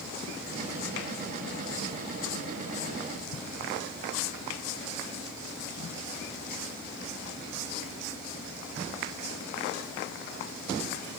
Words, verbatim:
(no speech)